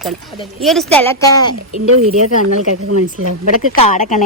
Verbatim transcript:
ഈ ഒരു സ്ഥലമൊക്കെ എന്റെ വീഡിയോ കാണുന്നവർക്കൊക്കെ മനസ്സിലാവും. ഇവിടൊക്കെ കാടൊക്കെ